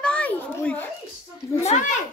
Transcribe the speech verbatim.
Vai! Vai! Vai!